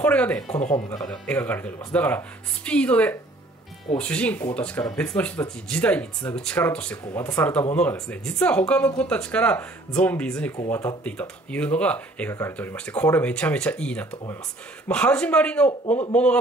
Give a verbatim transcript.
これがねこの本の中で描かれております。だからスピードでこう主人公たちから別の人たち時代につなぐ力としてこう渡されたものがですね、実は他の子たちからゾンビーズにこう渡っていたというのが描かれておりまして、これめちゃめちゃいいなと思います。まあ、始まりの物語